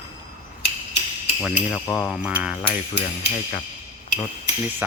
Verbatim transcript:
วันนี้เราก็มาไล่เฟืองให้กับรถนิสสัน